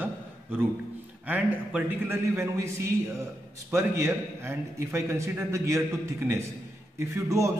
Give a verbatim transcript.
the root. And particularly when we see uh, spur gear, and if I consider the gear to thickness, if you do observe